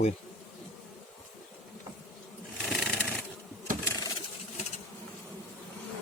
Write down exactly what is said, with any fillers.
Ой.